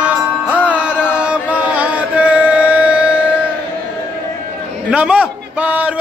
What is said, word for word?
हर महादेव नमः पार्वती।